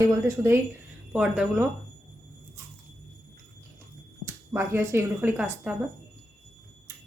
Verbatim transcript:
বলতে শুধু এই পর্দাগুলো বাকি আছে, এগুলো খালি কাচতে হবে।